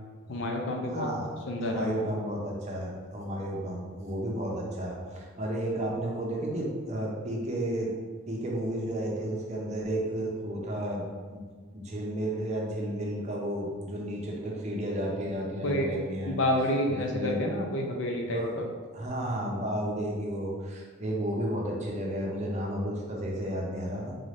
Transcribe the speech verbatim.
हुमायूं का भी बहुत हाँ, सुंदर है। हुमायूं डॉन बहुत अच्छा है, हुमायूं डॉन वो भी बहुत अच्छा है। और एक आपने वो देखी थी पीके, पीके मूवीज जो आई थी उसके अंदर एक वो था, झिलमिल या झिलमिल का वो, जो नीचे तक सीढ़ियाँ जाती जाती कोई जाती रहती हैं बावड़ी ऐसे जिसमें, करके ना, कोई हवेली टाइप ब- का। हाँ हाँ बावड़ी की वो, एक वो भी बहुत अच्छी जगह है, मुझे नाम अब उसका सही से याद नहीं आ रहा।